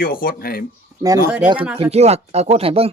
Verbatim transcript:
คิวอาร์ โค้ดให้แม่นเดี๋ยวขึ้นคิวอาร์ โค้ดให้เบิ่ง